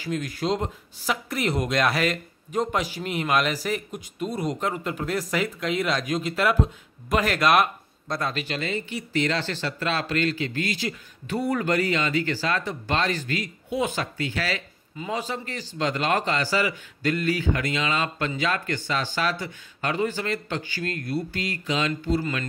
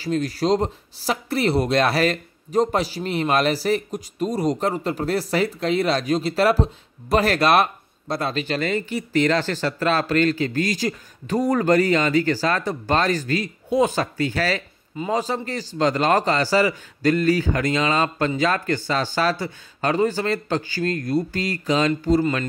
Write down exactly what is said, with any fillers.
पश्चिमी विक्षोभ सक्रिय हो गया है, जो पश्चिमी हिमालय से कुछ दूर होकर उत्तर प्रदेश सहित कई राज्यों की तरफ बढ़ेगा। बताते चलें कि तेरह से सत्रह अप्रैल के बीच धूल भरी आंधी के साथ बारिश भी हो सकती है। मौसम के इस बदलाव का असर दिल्ली, हरियाणा, पंजाब के साथ साथ हरदोई समेत पश्चिमी यूपी, कानपुर, मंडी